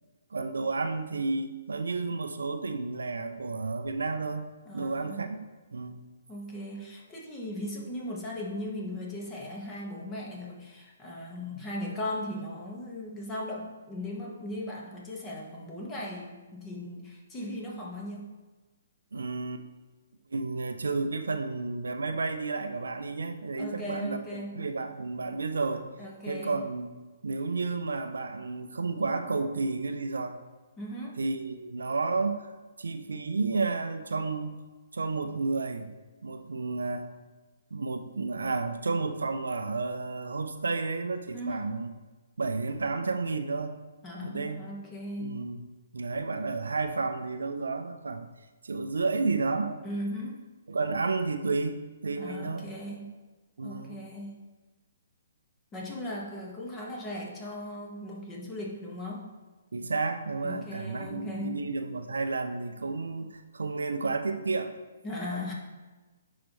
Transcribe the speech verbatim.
Còn đồ ăn thì nó như một số tỉnh lẻ của Việt Nam thôi, đồ ăn À, khác. Ừ. ok. Thế thì ví dụ như một gia đình như mình vừa chia sẻ, hai bố mẹ rồi à, hai người con thì nó dao động, nếu mà như bạn có chia sẻ là khoảng bốn ngày thì chi phí nó khoảng bao nhiêu? Ừm, mình ờ, trừ cái phần vé máy bay đi lại của bạn đi nhé, đấy Ok, chắc bạn đặt ok, vì bạn bạn biết rồi. ok. Thế còn nếu như mà bạn không quá cầu kỳ cái resort Ừ hứ. thì nó chi phí à, cho cho một người, một à, một à cho một phòng ở homestay đấy nó chỉ Ừ hứ. khoảng bảy đến tám trăm nghìn thôi một đêm. À, ok. Ừ. Đấy, bạn ở hai phòng thì đâu đó khoảng triệu rưỡi gì đó, Ừ hứ. còn ăn thì tùy tùy mình thôi. Ok, Ừ. ok. Nói chung là cũng khá là rẻ cho một chuyến du lịch đúng không? Chính xác, nếu Ok, mà cả năm ok. chỉ đi được một hai lần thì cũng không nên quá tiết kiệm. À,